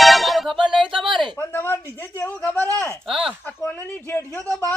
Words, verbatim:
તમારું ખબર નહીં તમારે પણ તમારે બીજે કેવું ખબર હે હા આ કોનાની ઠેઠિયો તો